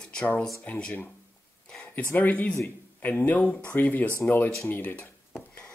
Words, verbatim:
Charles engine. It's very easy and no previous knowledge needed.